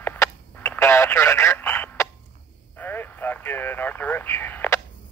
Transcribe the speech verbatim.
Uh, surrender. Alright, talk to North of Rich.